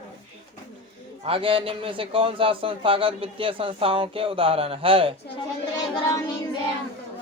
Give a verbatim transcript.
आगे निम्न से कौन सा संस्थागत वित्तीय संस्थाओं के उदाहरण है?